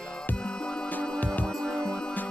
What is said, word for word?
(no speech)